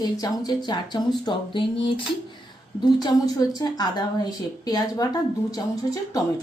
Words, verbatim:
তেল চামচের চার চামচ টক দই নিয়েছি, দু চামচ হচ্ছে আদা এসে পেঁয়াজ বাটা, দু চামচ হচ্ছে টমেটো